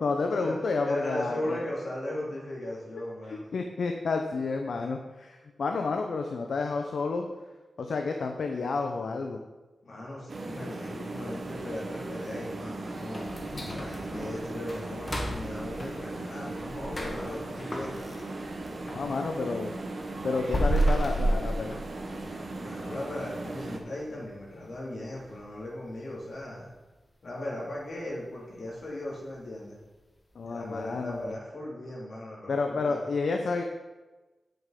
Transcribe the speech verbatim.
Cuando te pregunto ya por Eh, Eso es una algo. causal de justificación, mano. Así es, mano. Mano, mano, pero si no te ha dejado solo, o sea que están peleados o algo. Mano, sí, me siento mal que pelea, pero pelea con mamá, mano. No, mano, pero, pero ¿qué tal está la, la, la pelea? Mano, la pelea me sienta y también me trata bien, pero no hable conmigo, o sea, la pelea para qué, porque ya soy yo, ¿sí me entiendes? No, la pelea, la pelea full bien, mano. Pero, pero, y ella sabe